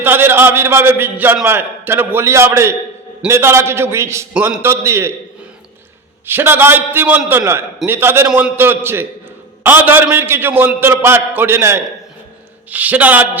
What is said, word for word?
নেতাদের আবির্ভাবে বীজ জন্মায়। কেন বলি আপনি নেতারা কিছু বীজ মন্ত্র দিয়ে, সেটা গায়ত্রী মন্ত্র নয়, নেতাদের মন্ত্র হচ্ছে অধর্মের কিছু মন্ত্র পাঠ করে নেয়, সেটা রাজ্যে